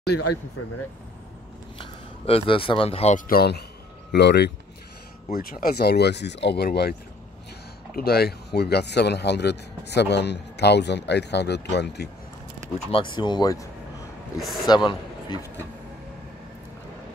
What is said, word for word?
Leave it open for a minute. There's the seven and a half ton lorry, which as always is overweight. Today we've got seven thousand eight hundred twenty, which maximum weight is seven fifty.